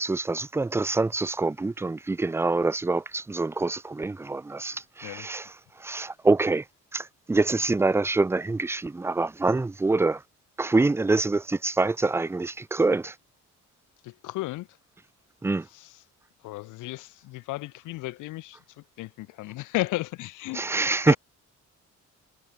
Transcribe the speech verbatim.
So, es war super interessant zu Skorbut und wie genau das überhaupt so ein großes Problem geworden ist. Ja. Okay, jetzt ist sie leider schon dahingeschieden, aber wann wurde Queen Elizabeth die Zweite eigentlich gekrönt? Gekrönt? Hm. Boah, sie, ist, sie war die Queen, seitdem ich zurückdenken kann.